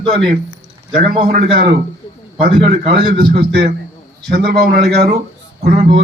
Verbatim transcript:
జగన్మోహన్ రెడ్డి గారు పదిహేడు కాలేజీలు తీసుకొస్తే చంద్రబాబు నాయుడు గారు కుటుంబ